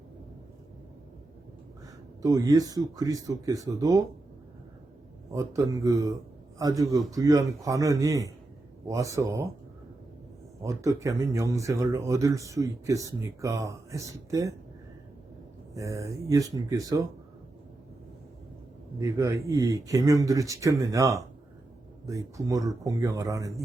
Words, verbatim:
또 예수 그리스도께서도 어떤 그 아주 그 부유한 관원이 와서 어떻게 하면 영생을 얻을 수 있겠습니까? 했을 때 예수님께서 네가 이 계명들을 지켰느냐? 너희 부모를 공경하라 하는